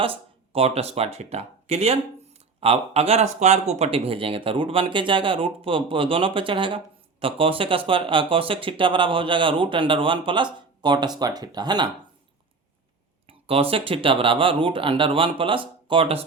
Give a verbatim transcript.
Plus cot square theta. Clear. अब अगर square को ऊपर भेजेंगे तो रूट बन के जाएगा, रूट दोनों पे चढ़ेगा तो कॉसेक स्क्वायर कॉसेक थीटा बराबर हो जाएगा root under one plus cot square theta, है ना। कॉसेक थीटा बराबर root under one plus cot